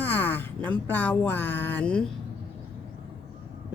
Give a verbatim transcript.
น้ำปลาหวาน